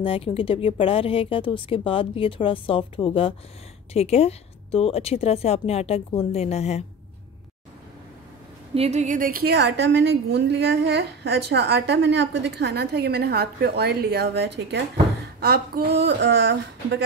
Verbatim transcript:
है, क्योंकि जब ये पड़ा रहेगा तो उसके बाद भी ये थोड़ा सॉफ्ट होगा। ठीक है, तो अच्छी तरह से आपने आटा गूंद लेना है। ये तो ये देखिए आटा मैंने गूंद लिया है। अच्छा, आटा मैंने आपको दिखाना था, ये मैंने हाथ पे ऑयल लिया हुआ है। ठीक है, आपको